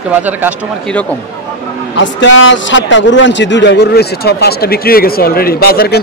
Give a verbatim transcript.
বাজারে কাস্টমার কি রকম? আজকে সাতটা গরু আনছি, দুইটা গরু রয়েছে, পাঁচটা বিক্রি হয়ে গেছে অলরেডি। বাজার